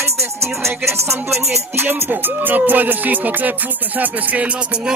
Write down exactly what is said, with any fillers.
Ni regresando en el tiempo. No puedes, hijo de puta, sabes que lo pongo